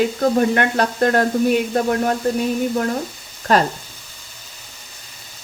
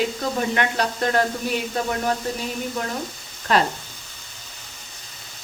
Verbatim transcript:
इतकं भन्नाट लागतं ना, तुम्ही एकदा बनवाल तर नेहमी बनवून खाल.